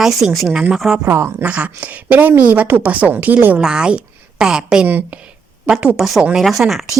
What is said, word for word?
ได้สิ่งสิ่งนั้นมาครอบครองนะคะไม่ได้มีวัตถุประสงค์ที่เลวร้ายแต่เป็นวัตถุประสงค์ในลักษณะที่